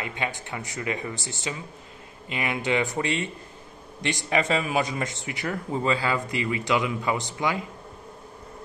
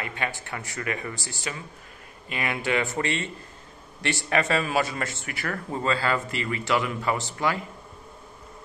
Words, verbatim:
iPad control the whole system. And uh, for the this F M modular mesh switcher, we will have the redundant power supply.